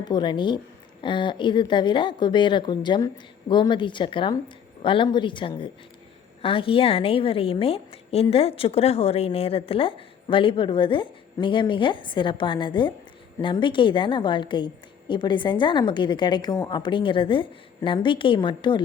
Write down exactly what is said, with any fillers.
பூரணி, இது தவிர குபேர குஞ்சம், கோமதி சக்கரம், வலம்புரி சங்கு ஆகிய அனைவரையுமே இந்த சுக்கிரஹோரை நேரத்தில் வழிபடுவது மிக மிக சிறப்பானது. நம்பிக்கை தானே வாழ்க்கை. இப்படி செஞ்சால் நமக்கு இது கிடைக்கும் அப்படிங்கிறது நம்பிக்கை மட்டும் இல்லை.